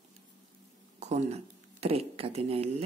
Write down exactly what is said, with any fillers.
con tre catenelle